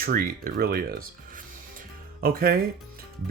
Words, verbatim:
treat. It really is. Okay.